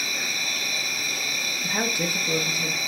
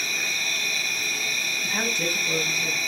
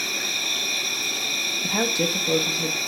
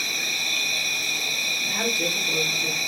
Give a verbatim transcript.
How difficult is it?